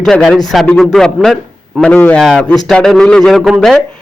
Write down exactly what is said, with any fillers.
এটা গাড়ির চাবি কিন্তু আপনার মানে স্টার্টার নিলে যেরকম দেয়